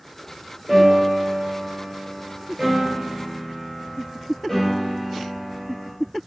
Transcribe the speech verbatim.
(no speech)